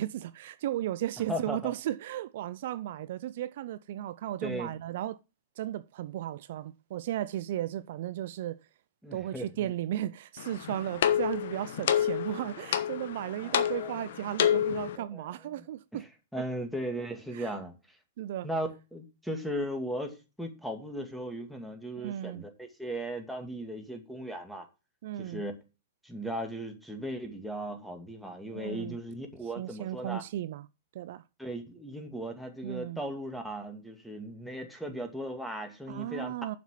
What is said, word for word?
子的，就我有些鞋子我都是网上买的，就直接看着挺好看我就买对。了，然后真的很不好穿。我现在其实也是反正就是都会去店里面试穿了，这样子比较省钱嘛，真的买了一大堆放在家里都不知道干嘛。嗯，对对，是这样的。是的。那呃就是我会跑步的时候，有可能就是选择嗯。那些当地的一些公园嘛，就嗯。是你知道就是植被比较好的地方，因为就嗯，是英国怎么新鲜空说呢？气嘛，对吧？对，英国它这个道嗯。路上就是那些车比较多的话，声音非常大。啊。